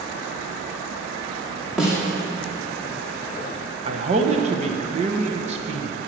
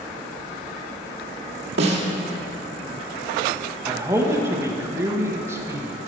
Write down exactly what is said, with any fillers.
I hold it to be clearly explained.